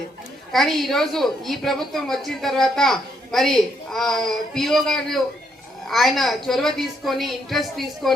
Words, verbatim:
కానీ ఈరోజు ఈ ప్రభుత్వం వచ్చిన తర్వాత మరి పిఓ గారు ఆయన చొరవ తీసుకొని ఇంట్రెస్ట్ తీసుకొని